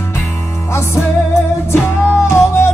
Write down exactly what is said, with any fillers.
I said,